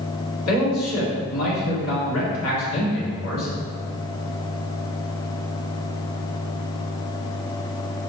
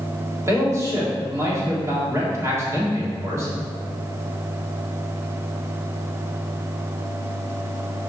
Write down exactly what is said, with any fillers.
Bale's ship might have got wrecked accidentally, of course.